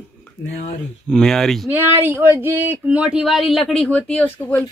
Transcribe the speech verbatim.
marry marry marry और जी मोटी वाली लकड़ी होती है उसको बोलते